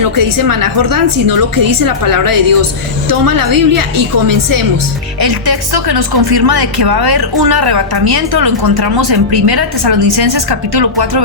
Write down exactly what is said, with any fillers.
lo que dice Maná Jordán, sino lo que dice la palabra de Dios. Toma la Biblia y comencemos. El texto que nos confirma de que va a haber un arrebatamiento lo encontramos en Primera Tesalonicenses capítulo cuatro,